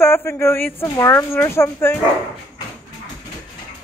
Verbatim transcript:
stuff and go eat some worms or something?